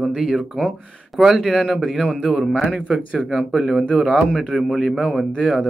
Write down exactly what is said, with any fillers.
வந்து இருக்கும். குவாலிட்டினா என்ன பார்த்தீங்கன்னா வந்து ஒரு மேனுஃபேக்சர் கம்பெனியில் வந்து ஒரு ரா மெட்டீரியல் மூலியமாக வந்து அதை